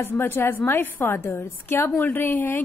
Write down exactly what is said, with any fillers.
as much as my father's। क्या बोल रहे हैं?